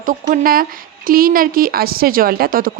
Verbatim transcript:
যতক্ষণ না ক্লিন আর কি আসছে জলটা ততক্ষণ